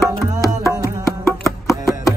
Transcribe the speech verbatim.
la la.